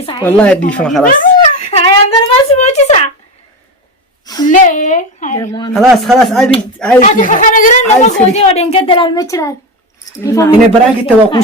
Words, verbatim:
والله ادي فما خلاص هاي عندنا ما سمعت ساعه ليه خلاص خلاص عادي عادي انا غيرنا ما قودي ودين قدل المجرال انا براك تبقى